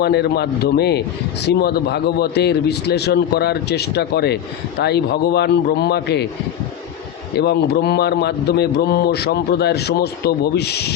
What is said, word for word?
অনুমানের মাধ্যমে শ্রীমদ্ ভাগবতের বিশ্লেষণ করার চেষ্টা করে। তাই ভগবান ব্রহ্মাকে এবং ব্রহ্মার মাধ্যমে ব্রহ্ম সম্প্রদায়ের সমস্ত ভবিষ্যৎ